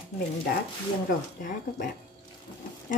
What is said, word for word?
mình đã chiên rồi đó các bạn.